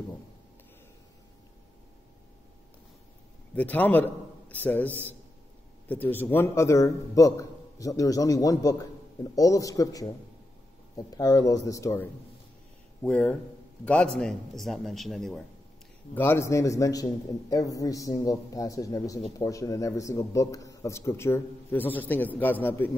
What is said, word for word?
The Talmud says that there's one other book, there is only one book in all of Scripture that parallels this story, where God's name is not mentioned anywhere. God's name is mentioned in every single passage, in every single portion, in every single book of Scripture. There's no such thing as God's not being